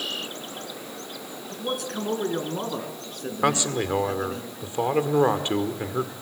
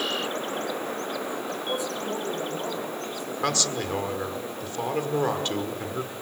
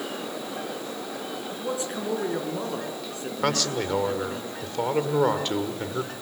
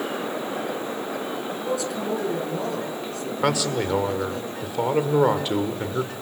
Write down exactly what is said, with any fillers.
Constantly, however, the thought of Naratu and her